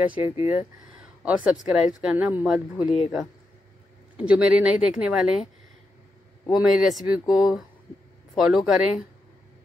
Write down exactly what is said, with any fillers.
Share कीजिए और subscribe करना मत भूलिएगा। जो मेरे नए देखने वाले हैं वो मेरी रेसिपी को फॉलो करें